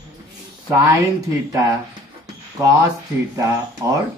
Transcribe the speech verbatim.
sine theta, cos theta और